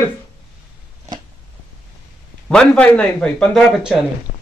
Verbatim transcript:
one five nine five पंद्रह पचानवे